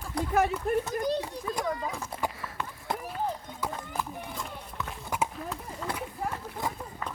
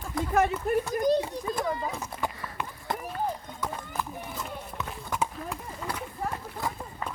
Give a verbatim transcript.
Yukarı yukarı çık. Çık oradan.